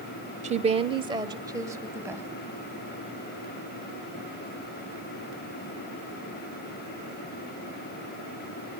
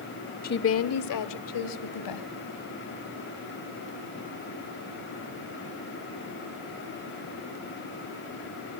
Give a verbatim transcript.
She bandies adjectives with the pen.